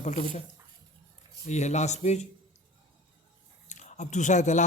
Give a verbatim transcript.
पलटो बेटा, ये है लास्ट पेज। अब दूसरा है